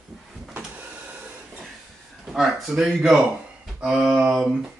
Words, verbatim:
All right, so there you go. Um,